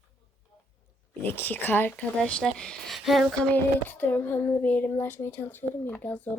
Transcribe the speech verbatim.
Bir dakika arkadaşlar. Hem kamerayı tutuyorum hem de bir elimle açmaya çalışıyorum ya, biraz zor.